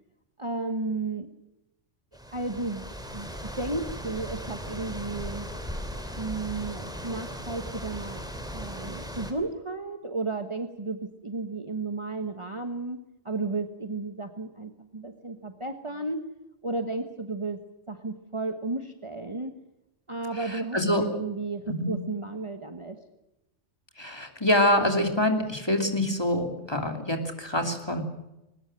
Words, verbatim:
Ähm, also denkst du, es hat irgendwie einen Nachteil für deine äh, Gesundheit oder denkst du, du bist irgendwie im normalen Rahmen, aber du willst irgendwie Sachen einfach ein bisschen verbessern? Oder denkst du, du willst Sachen voll umstellen, aber du hast halt Also irgendwie großen Mangel damit? ja, also ich meine, ich will es nicht so, äh, jetzt krass von